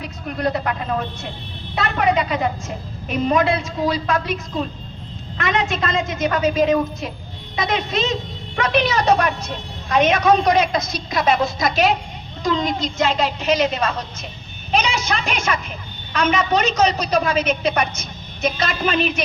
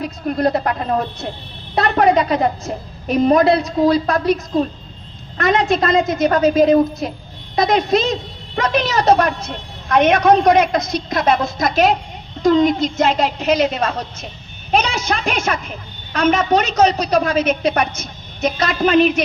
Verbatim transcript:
স্কুলগুলোতে পাঠানো হচ্ছে। তারপরে দেখা যাচ্ছে এই মডেল স্কুল, পাবলিক স্কুল আনাচে কানাচে যেভাবে বেড়ে উঠছে, তাদের ফিজ প্রতিনিয়ত বাড়ছে, আর এরকম করে একটা শিক্ষা ব্যবস্থাকে দুর্নীতির জায়গায় ঠেলে দেওয়া হচ্ছে। এটার সাথে সাথে আমরা পরিকল্পিতভাবে দেখতে পাচ্ছি যে কাটমানির যে